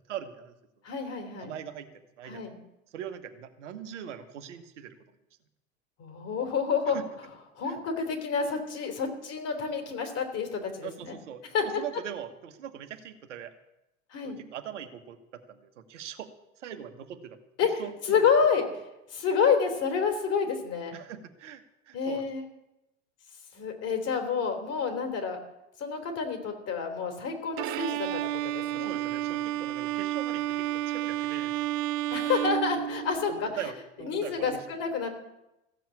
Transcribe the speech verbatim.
タオルみたいなやつですよ。はいはいはい。名前が入ってるんです、来年の。はい。それをなんか、な何十枚も腰につけてる子とかいました。おお、本格的なそっちそっちのために来ましたっていう人たちでそうすね。そうそうそう。でもその子でもでもその子めちゃくちゃいい子で、はい。結構頭いい高校だったんで、その決勝、最後まで残ってたえ、決勝すごい！すごいです。それはすごいですね。そうなんです。へえ。すえ、じゃあもうもうなんだろう、その方にとってはもう最高のステージだったってことですね。いやそうですよね。しかも結構なんか決勝まで行って結構近くやってくれるんですよ。あ、そっか。例えば、この人数が例えばこの人少なくな